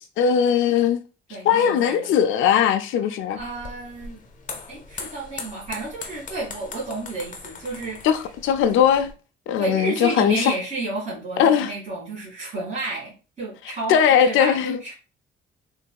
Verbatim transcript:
呃，花样男子啊，是不是？嗯，哎，是叫那个吗？反正就是对我我懂你的意思，就是就很就很多，对嗯，就日剧里很少。面也是有很多就是那种就是纯爱，就超对对，就超就超。